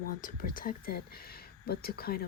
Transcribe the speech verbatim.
want to protect it, but to kind of